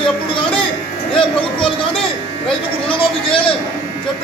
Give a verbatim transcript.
ఎప్పుడు కానీ ఏ ప్రభుత్వాలు కానీ రైతుకు రుణమాఫీ చేయలేదు.